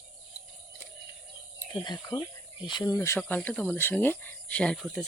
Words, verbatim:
তো দেখো এই সুন্দর সকালটা তোমাদের সঙ্গে শেয়ার করতে